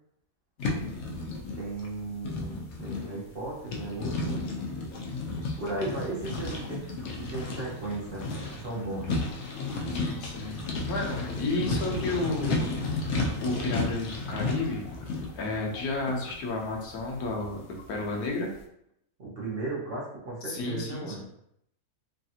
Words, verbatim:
tem, tem Harry Potter, né? Por aí vai, esses tem frequência, são bons. Mano, e sobre o, o Piratas do Caribe, é, tu já assistiu a Maldição do, do Pérola Negra? O primeiro clássico, com certeza, sim, sim, mano.